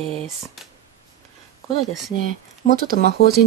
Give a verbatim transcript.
です。これはですね、もうちょっと魔法陣